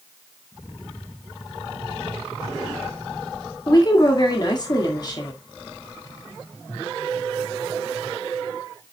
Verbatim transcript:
We can grow very nicely in the shade.